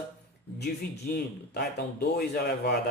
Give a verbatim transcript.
dividindo, tá? Então dois elevado